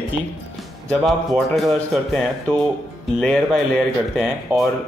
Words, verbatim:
कि जब आप वाटर कलर्स करते हैं तो लेयर बाय लेयर करते हैं और